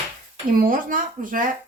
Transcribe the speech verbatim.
І можна вже